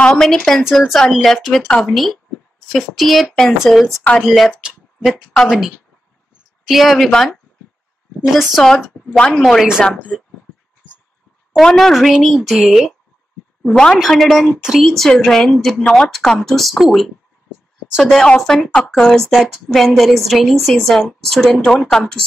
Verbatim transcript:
How many pencils are left with Avni? fifty-eight pencils are left with Avni. Clear, everyone? Let us solve one more example. On a rainy day, one hundred three children did not come to school. So there often occurs that when there is rainy season, students don't come to